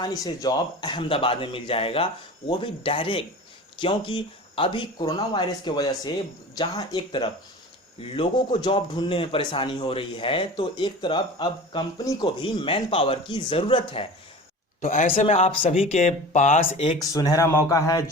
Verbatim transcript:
आसानी से जॉब अहमदाबाद में मिल जाएगा, वो भी डायरेक्ट। क्योंकि अभी कोरोना वायरस की वजह से जहां एक तरफ लोगों को जॉब ढूंढने में परेशानी हो रही है, तो एक तरफ अब कंपनी को भी मैन पावर की ज़रूरत है। तो ऐसे में आप सभी के पास एक सुनहरा मौका है।